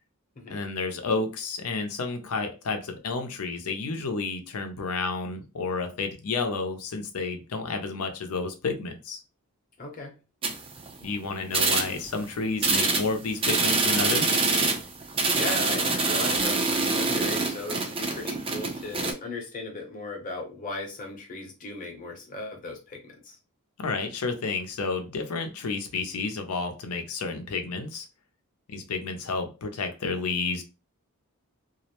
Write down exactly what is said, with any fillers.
And Hmm. then there's oaks and some ki- types of elm trees. They usually turn brown or a faded yellow since they don't have as much of those pigments. Okay. You want to know why some trees make more of these pigments than others? Yeah, I didn't realize that. I'm curious, so it'd be pretty cool to understand a bit more about why some trees do make more s- of those pigments. All right, sure thing. So, different tree species evolved to make certain pigments. These pigments help protect their leaves